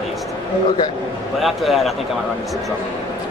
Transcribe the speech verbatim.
at least. Okay. But after that, I think I might run into some trouble.